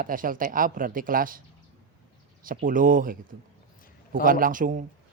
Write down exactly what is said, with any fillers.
S L T A berarti kelas sepuluh gitu. Bukan kalau, langsung